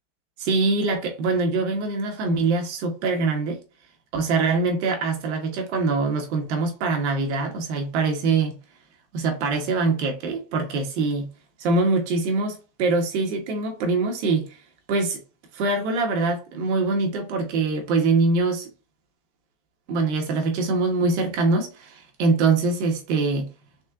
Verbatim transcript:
Sí, la que, bueno, yo vengo de una familia súper grande, o sea, realmente hasta la fecha cuando nos juntamos para Navidad, o sea, ahí parece, o sea, parece banquete, porque sí, somos muchísimos, pero sí, sí tengo primos y pues fue algo, la verdad, muy bonito porque pues de niños, bueno, y hasta la fecha somos muy cercanos, entonces, este...